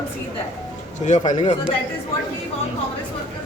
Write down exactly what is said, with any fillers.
See that. So you are filing a... So that is what we want Congress workers